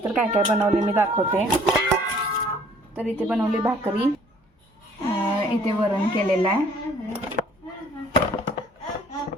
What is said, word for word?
तर काय काय बनवले मी दाखवते. तर इथे बनवली भाकरी, इथे वरण केलेलं आहे,